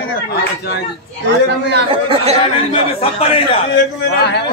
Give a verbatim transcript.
एक में सब पड़ेगा।